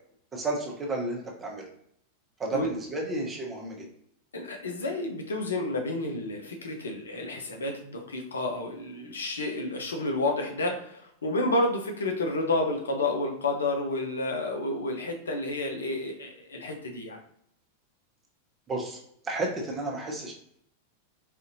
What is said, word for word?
تسلسل كده للي أنت بتعمله، فده طب أن بالنسبة لي شيء مهم جدًا. أن إزاي بتوزن ما بين ال فكرة ال الحسابات الدقيقة أو الشيء الشغل الواضح ده، وبين برضه فكرة الرضا بالقضاء والقدر وال و والحتّة اللي هي الإيه، الحتّة دي يعني؟ بُص، حتّة إن أنا ما أحسّش